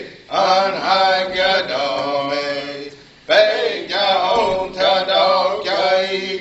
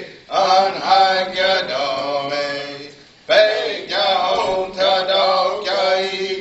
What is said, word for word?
An hai kia đồ mê bê kia hôn thơ đô cây